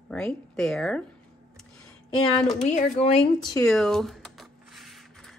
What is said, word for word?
right there. And we are going to